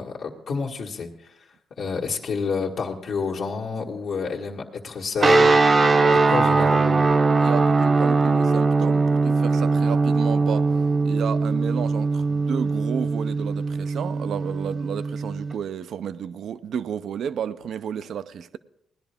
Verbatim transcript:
Euh, comment tu le sais? Euh, est-ce qu'elle euh, parle plus aux gens ou euh, elle aime être seule? C'est quoi généralement? Il y a tout- parmi les symptômes, pour te faire ça très rapidement, bah, il y a un mélange entre deux gros volets de la dépression. La, la- la dépression, du coup, est formée de gros, deux gros volets. Bah, le premier volet, c'est la tristesse.